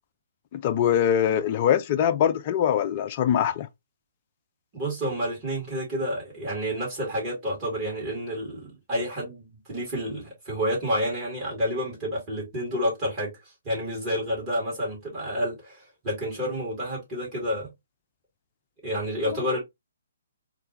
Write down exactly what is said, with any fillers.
طب والهوايات في دهب برضه حلوة والّا شرم أحلى؟ بُص، هُم الاتنين كده، كده يعني نفس الحاجات تعتبر يعني، لإن ال أي حد ليه في ال في هوايات معيّنة يعني غالبًا بتبقى في الاتنين دول أكتر حاجة، يعني مش زي الغردقة مثلًا بتبقى أقل، لكن شرم ودهب كده، كده يعني يعتبر